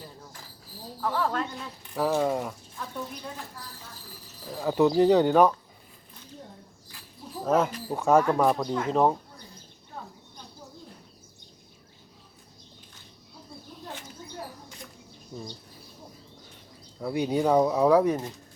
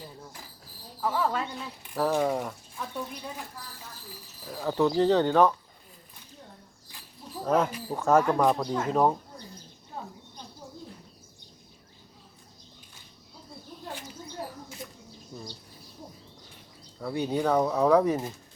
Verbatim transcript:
เอาออกไว้ได้ไหมเออเอาตัวพี่ด้วยเอาตัวเยอะๆนี่เนาะอ่ะลูกค้าก็มาพอดีพี่น้องอืมเอาวีนี้เราเอาแล้ววีนี้